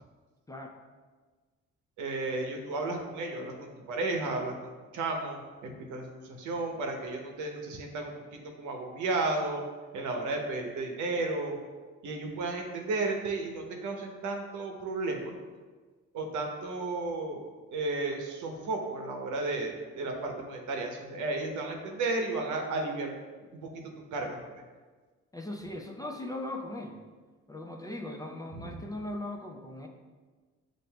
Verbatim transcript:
Claro. Eh, yo, tú hablas con ellos, hablas con tu pareja, hablas con tu chamo, explicas tu situación para que ellos no, te, no se sientan un poquito como agobiados en la hora de pedirte dinero y ellos puedan entenderte y no te causen tanto problema o tanto eh, sofoco en la hora de, de la parte monetaria. Eso, eh, ellos te van a entender y van a aliviar un poquito tus cargas, pues. Eso sí, eso, no, sí lo he hablado con ellos. Pero como te digo, no, no, no es que no lo he hablado con, con él.